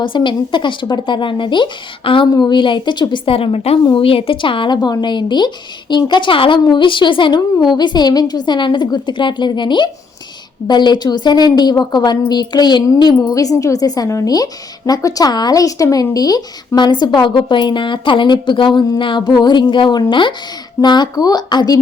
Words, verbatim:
కోసం ఎంత కష్టపడతారు అన్నది ఆ మూవీలో అయితే చూపిస్తారనమాట. మూవీ అయితే చాలా బాగున్నాయండి. ఇంకా చాలా మూవీస్ చూశాను, మూవీస్ ఏమేమి చూశాను అన్నది గుర్తుకు రావట్లేదు కానీ భలే చూశానండి. ఒక వన్ వీక్లో ఎన్ని మూవీస్ని చూసేసాను అని నాకు చాలా ఇష్టమండి. మనసు బాగోపోయినా, తలనొప్పిగా ఉన్నా, బోరింగ్గా ఉన్నా నాకు అది